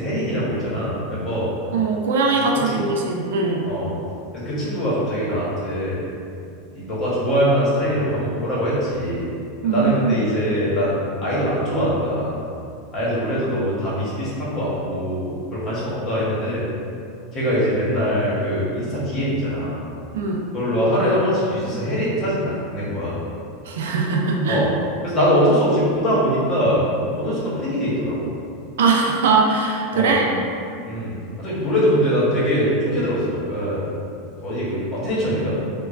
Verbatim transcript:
혜인이라고 있잖아. 멤버. 어, 고양이 같은 친구 친구. 있어. 응. 어. 그래서 그 친구가 갑자기 나한테 이- 너가 좋아할 만한 스타일을 한번 고르라고 했지. 나는 음. 근데 이제 난 아이돌 안 좋아하는 거야. 아이들 노래도 너무 다 비슷비슷한 것 같고 별로 관심 없다 했는데 걔가 이제 맨날 그 인스타 디엠 있잖아. 응. 그걸로 하루에 한 번씩 뮤지션 혜린 사진 딱 보낸 거야. 어. 그래서 나도 어쩔 수 없이 보다 보니까 어느 순간 팬이 돼 있더라고. 아, 그래? 어. 음. 갑자기 노래도 근데 난 되게 좋게 들었어. 약간 어디 그 어텐션인가?